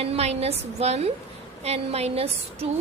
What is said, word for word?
n minus one, n minus two,